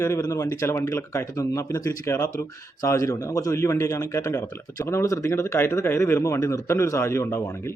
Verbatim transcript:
കയറി വരുന്ന വണ്ടി ചില വണ്ടികളൊക്കെ കയറ്റത്ത് നിന്നാൽ പിന്നെ തിരിച്ച് കയറാത്തൊരു സാഹചര്യമുണ്ട്. കുറച്ച് വലിയ വണ്ടിയൊക്കെ ആണെങ്കിൽ കയറ്റം കയറത്തില്ല. അപ്പോൾ നമ്മൾ ശ്രദ്ധിക്കേണ്ടത് കയറ്റത്ത് കയറി വരുമ്പോൾ വണ്ടി നിർത്തേണ്ട ഒരു സാഹചര്യം ഉണ്ടാവുകയാണെങ്കിൽ